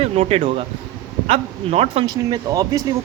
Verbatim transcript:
Noted होगा। अब not functioning में तो ऑब्वियसली वो